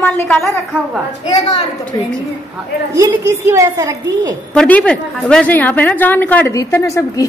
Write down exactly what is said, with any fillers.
माल निकाला रखा हुआ ये किसकी वजह से रख दी है प्रदीप? वैसे यहाँ पे ना जान काट दी तने सबकी।